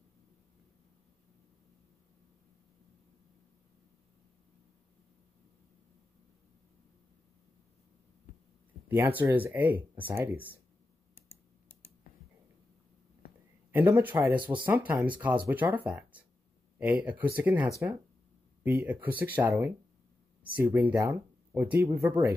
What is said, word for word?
The answer is A, ascites. Endometritis will sometimes cause which artifact? A, acoustic enhancement, B, acoustic shadowing, C, ring down, or D, reverberation.